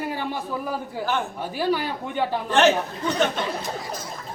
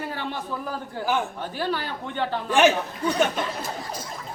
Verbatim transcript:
அம்மா சொல்ல அதுக்கு அதே நான் என் கூஜாட்டான்